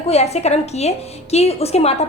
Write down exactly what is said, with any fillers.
को ऐसे कर्म किए कि उसके माता